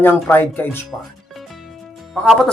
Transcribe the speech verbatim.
Yang pride ka-inspired. Pang-apat na